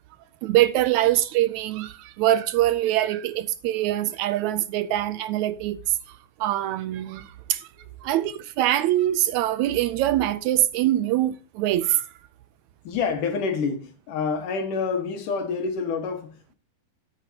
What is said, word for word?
better live streaming, virtual reality experience, advanced data and analytics. Um, I think fans uh, will enjoy matches in new ways. Yeah, definitely. Uh, and uh, we saw there is a lot of